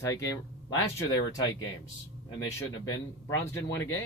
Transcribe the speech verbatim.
tight game. Last year they were tight games, and they shouldn't have been. Browns didn't win a game.